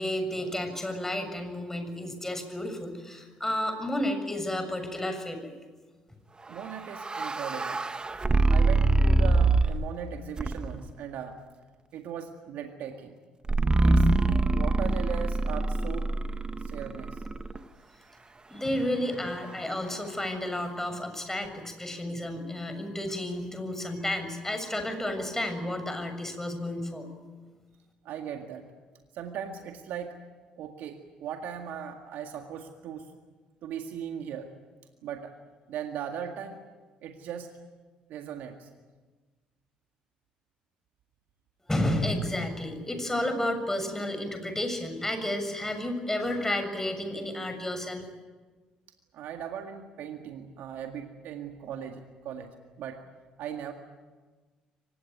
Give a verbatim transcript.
They, they capture light and movement is just beautiful. Uh, Monet is a particular favorite. Monet is incredible. I went to the a Monet exhibition once and uh, it was breathtaking. Its watercolors are so serious. They really are. I also find a lot of abstract expressionism uh, intriguing through sometimes. I struggle to understand what the artist was going for. I get that. Sometimes it's like, okay, what am I, I supposed to to be seeing here? But then the other time, it just resonates. Exactly. It's all about personal interpretation. I guess. Have you ever tried creating any art yourself? I dabbled in painting uh, a bit in college, college, but I never